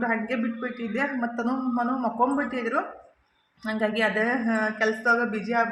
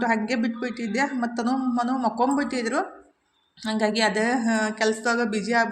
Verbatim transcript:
ಹಾಗೆ ಬಿಟ್ಬಿಟ್ಟಿದ್ದೆ ಮತ್ತು ತನು ಮನು ಮಕ್ಕೊಂಬಿಟ್ಟಿದ್ರು. ಹಾಗಾಗಿ ಅದೇ ಕೆಲಸದಾಗ ಬಿಜಿ ಆಗಿ